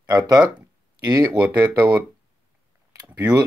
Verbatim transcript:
А так, и вот это вот пью